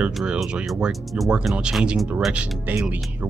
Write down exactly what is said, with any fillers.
drills, or you're work you're working on changing direction daily. You're